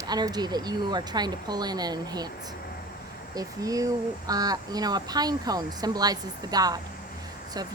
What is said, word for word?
energy that you are trying to pull in and enhance. If you, uh, you know, a pine cone symbolizes the God.